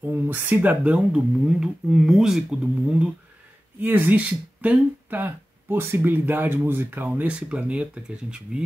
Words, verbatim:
um cidadão do mundo, um músico do mundo, e existe tanta possibilidade musical nesse planeta que a gente vive,